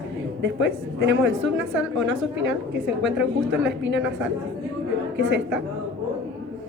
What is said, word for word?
Después tenemos el subnasal o nasoespinal, que se encuentra justo en la espina nasal, que es esta.